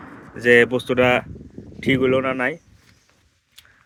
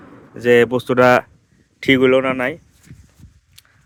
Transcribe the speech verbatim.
যে বস্তুটা ঠিক হইল না নাই।